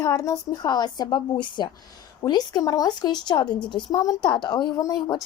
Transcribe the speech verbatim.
Гарно усміхалася бабуся. У Ліски Мармиської ще один дідусь, мамин тато, але вона його бачила